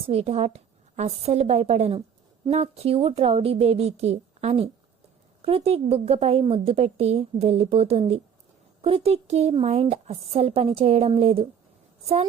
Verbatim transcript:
Sweet heart, అస్సలు భయపడను నా క్యూట్ రౌడీ బేబీకి అని కృతిక్ బుగ్గపై ముద్దు పెట్టి వెళ్ళిపోతుంది. కృతిక్కి మైండ్ అస్సలు పనిచేయడం లేదు. సన్